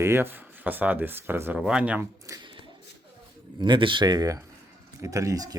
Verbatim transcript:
еф, фасади з фрезеруванням. Недешеві італійські